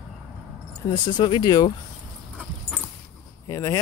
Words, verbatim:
And this is what we do. And I have